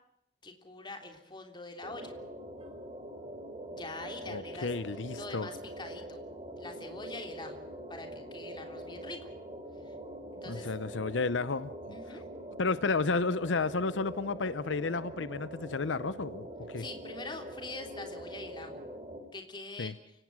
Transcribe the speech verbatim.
que cubra el fondo de la olla. Ya ahí le Ok, agregas lo demás listo. picadito, la cebolla y el ajo, para que quede el arroz bien rico. O sea, Entonces, la cebolla del ajo. ujú. Pero espera, o sea, o, o sea, solo, solo pongo a, pe- a freír el ajo primero antes de echar el arroz, ¿o, o qué? Sí, primero fríes la cebolla y el ajo, que queden Sí.